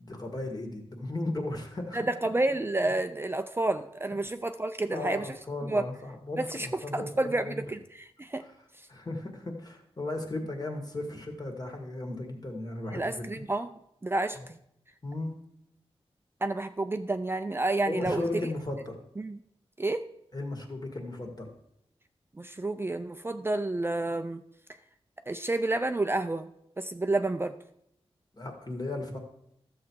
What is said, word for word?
دي قبائل ايه دي؟ مين دول؟ ده ده قبائل آه، الاطفال. انا بشوف اطفال كده الحقيقه، ما اه شفتش اطفال، اه كبار، صح، بس ممكن شفت اطفال اطفال ممكن بيعملوا كده. والله ايس كريم ده جامد، الصيف في الشتاء ده حاجة جامدة جدا يعني، بحبه الايس جدا. كريم اه ده عشقي. مم. انا بحبه جدا يعني من آه ايه يعني لو قلت مشروبك لي. المفضل؟ مم. ايه ايه مشروبك المفضل؟ مشروبي المفضل؟ آم، الشاي بلبن والقهوه، بس باللبن برضو. آه، اللي هي الفرق.